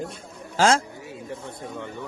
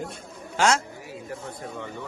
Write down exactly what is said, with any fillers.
inter first year వాళ్ళు